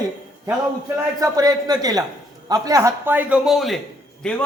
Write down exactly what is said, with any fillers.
ह्याला उचलायचा प्रयत्न केला, आपले हातपाय गमवले.